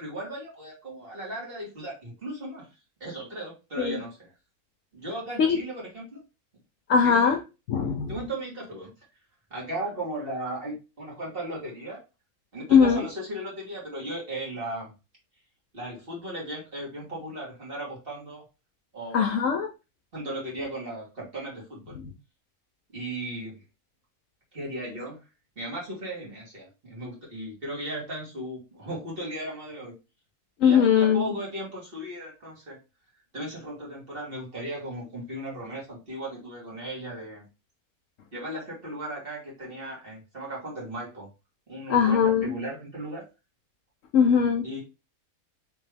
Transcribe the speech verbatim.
Pero igual vaya a poder como a la larga disfrutar, incluso más. Eso creo, pero yo Sí. no sé. Yo acá en Sí. Chile, por ejemplo, te cuento, Ajá. te cuento mi caso, weón. Acá como la, hay unas cuantas loterías. En este caso no Ujú. sé si la lotería, pero yo eh, la, la del fútbol es bien, es bien popular, andar apostando o Ajá. jugando lotería con los cartones de fútbol. Y, ¿qué diría yo? Mi mamá sufre de demencia y, me gusta- y creo que ya está en su, justo el día de la madre hoy. Y ya le queda Ujú. poco de tiempo en su vida, entonces, demencia frontotemporal, me gustaría como cumplir una promesa antigua que tuve con ella de llevarla a cierto lugar acá que tenía, eh, se llama Cajón del Maipo, un lugar Ajá. particular dentro del lugar. Ujú.